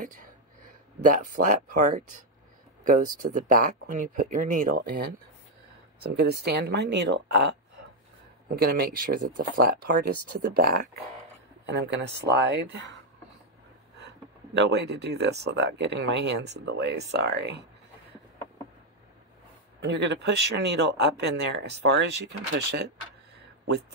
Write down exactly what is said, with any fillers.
That flat part goes to the back when you put your needle in. So I'm going to stand my needle up. I'm going to make sure that the flat part is to the back. And I'm going to slide. No way to do this without getting my hands in the way, sorry. And you're going to push your needle up in there as far as you can push it with